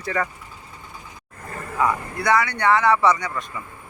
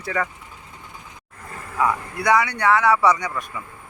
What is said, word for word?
ആ ഇതാണ് ഞാൻ ആ പറഞ്ഞ പ്രശ്നം.